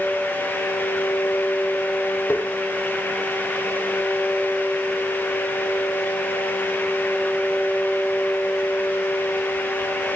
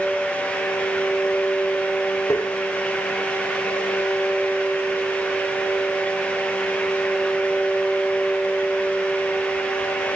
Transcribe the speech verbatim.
(no speech)